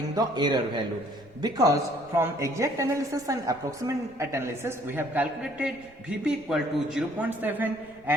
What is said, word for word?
the error value, because from exact analysis and approximate analysis we have calculated V B equal to zero point seven and